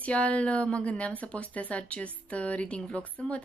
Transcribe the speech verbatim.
inițial mă gândeam să postez acest reading vlog sâmbătă,